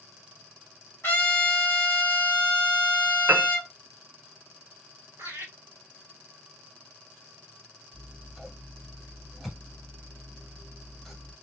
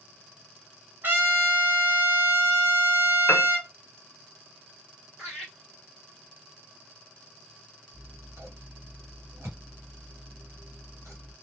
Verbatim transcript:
(no speech)